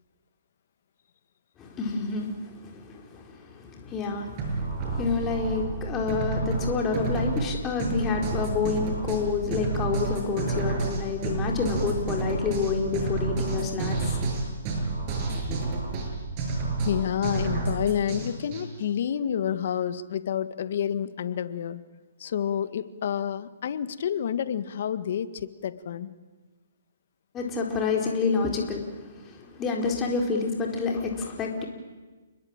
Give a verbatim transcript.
Yeah, you know, like uh, that's so adorable. I wish uh, we had uh, bowing cows, like cows or goats here too. Like, imagine a goat politely bowing before eating your snacks. Yeah, in Thailand, you cannot leave your house without uh, wearing underwear. So, if, uh, I am still wondering how they check that one. That's surprisingly logical. They understand your feelings, but like, expect